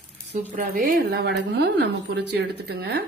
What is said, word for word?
சூப்பராவே எல்லா வடகமும் நம்ம பொரிச்சு எடுத்துட்டுங்க.